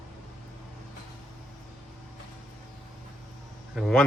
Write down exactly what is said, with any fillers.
And one